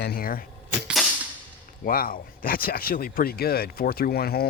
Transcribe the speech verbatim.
in here. Wow, that's actually pretty good. Four through one hole.